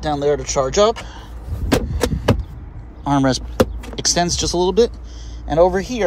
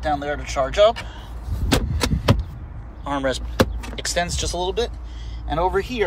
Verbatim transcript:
down there to charge up. Armrest extends just a little bit. And over here,